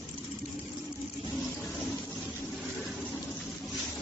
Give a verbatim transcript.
(no speech)